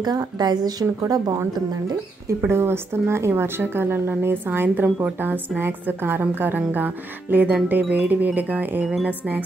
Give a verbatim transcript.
ఇంకా డైజెషన్ కూడా బాగుంటుందండి. ఇప్పుడు వస్తున్న ఈ వర్షాకాలంలోనే సాయంత్రం పూట స్నాక్స్ కారం కారంగా లేదంటే వేడి వేడిగా ఏవైనా స్నాక్స్